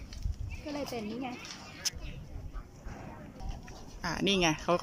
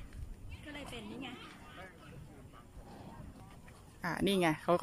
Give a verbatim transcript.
ก็เลยเป็นนี่ไงอ่านี่ไงเขา